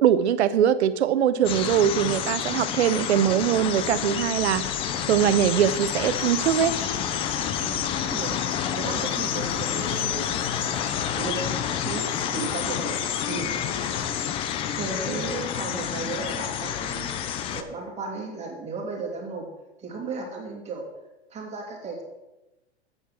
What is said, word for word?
đủ những cái thứ ở cái chỗ môi trường này rồi thì người ta sẽ học thêm những cái mới hơn. Với cả thứ hai là thường là nhảy việc thì sẽ trước ấy. Băn khoăn ấy là nếu mà bây giờ đang nộp thì không biết là tăng lên kiểu tham gia các cái